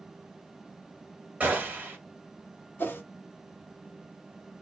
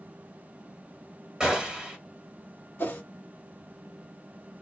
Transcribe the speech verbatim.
(no speech)